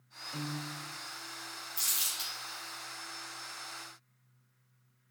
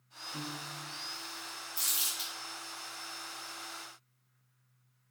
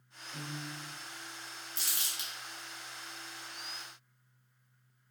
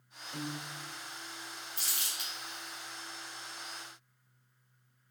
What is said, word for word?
(no speech)